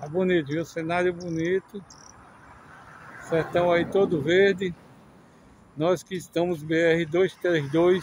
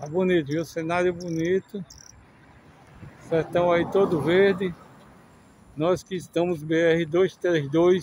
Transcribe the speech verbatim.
Tá bonito, viu? Cenário bonito. Sertão aí todo verde. Nós que estamos B R duzentos e trinta e dois